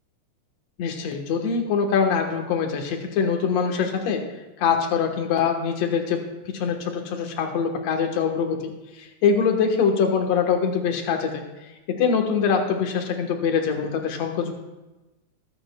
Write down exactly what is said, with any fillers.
নিশ্চয়ই। যদি কোনো কারণে আগ্রহ কমে যায়, সেক্ষেত্রে নতুন মানুষের সাথে কাজ করা কিংবা নিজেদের যে পিছনের ছোট, ছোট সাফল্য বা কাজের যে অগ্রগতি, এগুলো দেখে উদযাপন করাটাও কিন্তু বেশ কাজে দেয়। এতে নতুনদের আত্মবিশ্বাসটা কিন্তু বেড়ে যায় এবং তাদের সংকোচ